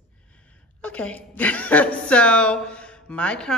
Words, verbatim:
Okay, so my